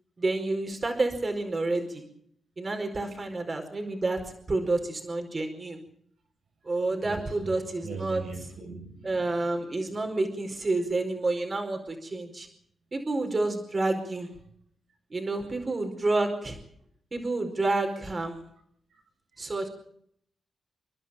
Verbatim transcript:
Then you started selling already. You now later find out that maybe that product is not genuine, or that product is That's not very true. um is not making sales anymore. You now want to change. People will just drag you. You know, people will drag people will drag um such